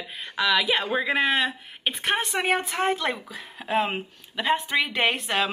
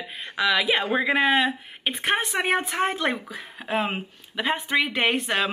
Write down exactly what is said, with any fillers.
uh, yeah, we're gonna, it's kind of sunny outside. Like um, the past three days, um,